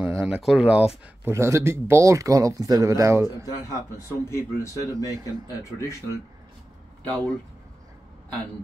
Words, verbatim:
And I cut it off, but it had a big bolt gone up instead yeah, of a that, dowel. That happens. Some people, instead of making a traditional dowel and